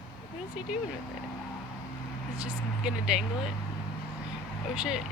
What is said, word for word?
What is he doing with it? He's just gonna dangle it? Oh shit.